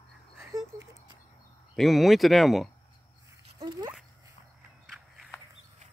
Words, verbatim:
Tem muito, né, amor? Uhum.